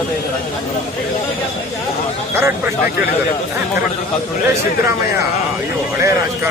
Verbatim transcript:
Correct ಪ್ರಶ್ನೆ ಕೇಳಿದ್ದಾರೆ. ಸಿದ್ದರಾಮಯ್ಯ ಅಯ್ಯೋ ಹಳೆಯ ರಾಜಕಾರಣ